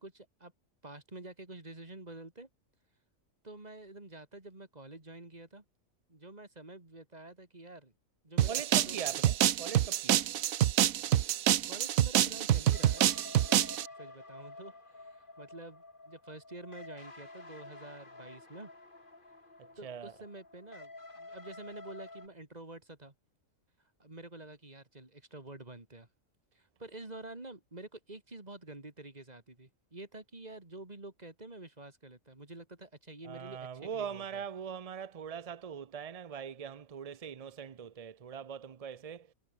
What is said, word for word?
कुछ आप पास्ट में जाके कुछ डिसीजन बदलते। तो मैं एकदम जाता, जब मैं कॉलेज ज्वाइन किया था, जो मैं समय बिताया था कि यार जो कॉलेज कब किया आपने? कॉलेज कब किया? कॉलेज तो मेरा फिलहाल चल ही रहा है, सच बताऊँ तो। मतलब जब फर्स्ट ईयर में ज्वाइन किया था दो हज़ार बाईस में, अच्छा। तो उस समय पे ना, अब जैसे मैंने बोला कि मैं इंट्रोवर्ट सा था, अब मेरे को लगा कि यार चल एक्सट्रोवर्ट बनते हैं। पर इस दौरान ना मेरे को एक चीज़ बहुत गंदी तरीके से आती थी, ये था कि यार जो भी लोग कहते हैं मैं विश्वास कर लेता। मुझे लगता था अच्छा ये मेरे लिए अच्छे वो हमारा वो हमारा थोड़ा सा तो होता है ना भाई, कि हम थोड़े से इनोसेंट होते हैं, थोड़ा बहुत हमको ऐसे